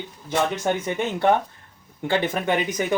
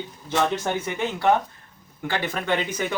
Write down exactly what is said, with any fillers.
georgette saris అయితే ఇంకా ఇంకా డిఫరెంట్ వెరైటీస్ అయితే